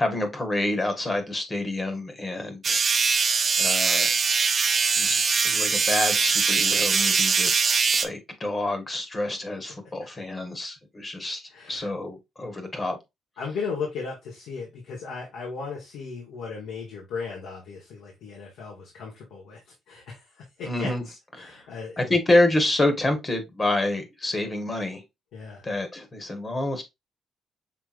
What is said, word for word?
having a parade outside the stadium, and uh, it was like a bad superhero movie with like dogs dressed as football fans. It was just so over the top. I'm gonna look it up to see it because I I want to see what a major brand, obviously like the N F L, was comfortable with hmm against. Uh, I think they're just so tempted by saving money yeah. that they said, "Well, let's